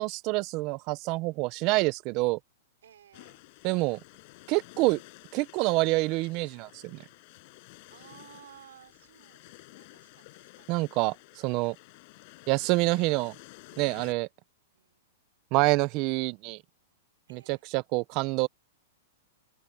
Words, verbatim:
のストレスの発散方法はしないですけど、うん、でも結構結構な割合いるイメージなんですよね。なんかその休みの日のねあれ前の日にめちゃくちゃこう感動